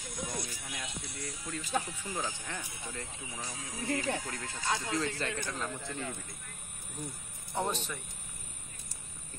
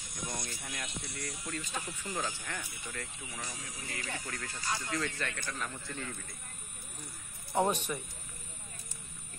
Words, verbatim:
এবং এখানে আসলে পরিবেশটা খুব সুন্দর আছে। হ্যাঁ, ভিতরে একটু মনোরম নিরিবিলি পরিবেশ আছে, যদিও এই জায়গাটার নাম হচ্ছে নিরিবিলি। অবশ্যই